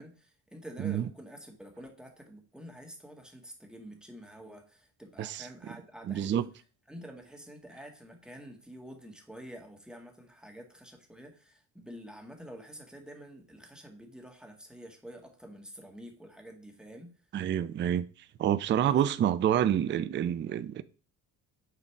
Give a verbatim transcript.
انت دايما لما مم. بتكون قاعد في البلكونه بتاعتك بتكون عايز تقعد عشان تستجم، تشم هوا، تبقى بس فاهم قاعد قاعده حلوه. بالظبط. انت لما تحس ان انت قاعد في مكان فيه وودن شويه او فيه عامه حاجات خشب شويه، بالعامه لو لاحظت هتلاقي دايما الخشب بيدي راحه نفسيه شويه اكتر من السيراميك والحاجات دي، فاهم؟ ايوه ايوه. هو بصراحه بص، موضوع ال ال ال